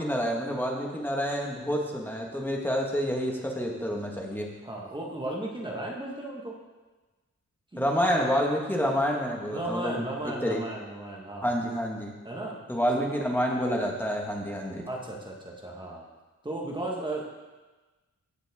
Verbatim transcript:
नारायण, मैंने वाल्मीकि नारायण बहुत सुना है, तो मेरे ख्याल से यही इसका सही उत्तर होना चाहिए। हाँ, वो वाल्मीकि नारायण बोलते हैं उनको। रामायण, वाल्मीकि रामायण मैंने बोला था। हाँ जी हाँ जी, है ना, तो वाल्मीकि रामायण बोला जाता है। हाँ जी हाँ जी। अच्छा अच्छा अच्छा अच्छा, हाँ, तो बिकॉज